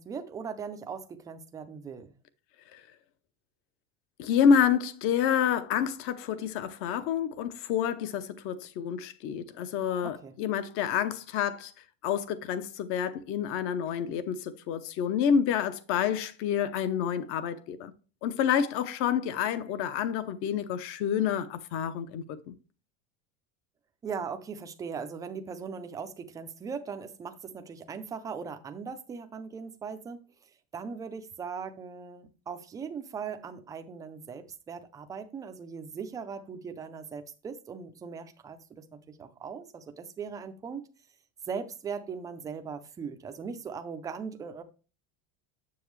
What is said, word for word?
wird oder der nicht ausgegrenzt werden will? Jemand, der Angst hat vor dieser Erfahrung und vor dieser Situation steht. Also, Okay. jemand, der Angst hat, ausgegrenzt zu werden in einer neuen Lebenssituation. Nehmen wir als Beispiel einen neuen Arbeitgeber und vielleicht auch schon die ein oder andere weniger schöne Erfahrung im Rücken. Ja, okay, verstehe. Also wenn die Person noch nicht ausgegrenzt wird, dann ist, macht es natürlich einfacher oder anders, die Herangehensweise. Dann würde ich sagen, auf jeden Fall am eigenen Selbstwert arbeiten. Also je sicherer du dir deiner selbst bist, umso mehr strahlst du das natürlich auch aus. Also das wäre ein Punkt. Selbstwert, den man selber fühlt. Also nicht so arrogant, äh,